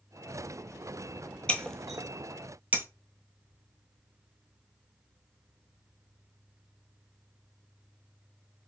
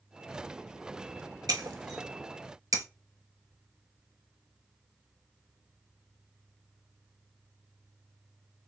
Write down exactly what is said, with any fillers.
(no speech)